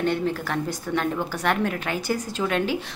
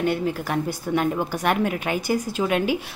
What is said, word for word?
అనేది మీకు కనిపిస్తుందండి. ఒక్కసారి మీరు ట్రై చేసి చూడండి.